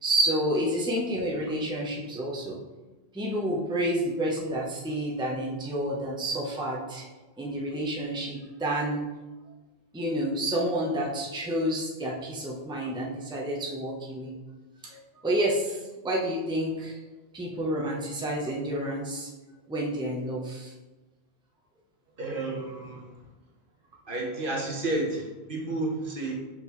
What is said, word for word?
So it's the same thing with relationships also. People will praise the person that stayed and endured and suffered in the relationship than, you know, someone that chose their peace of mind and decided to walk away. But yes, why do you think people romanticize endurance when they're in love? Um, I think as you said, people say